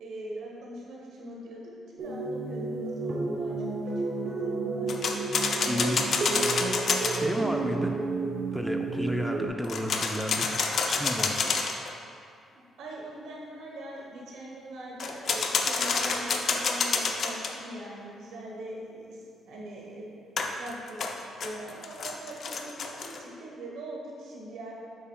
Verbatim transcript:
Eee, ben konuşmak için o diyordum. Tilavet dedim. Nasıl oldu daha çok küçüktü o zamanlar. Hmm. Şey var mıydı? Böyle okulda genelde ödev alırdı ileride. Sınav olsun. Ay onu ben hala geçen yıllarda e, ödevlerimi falan yaptım yani. Güzel de e, hani e, yaptım. E, ama sonra çalışmak için de ne oldu ki şimdi yani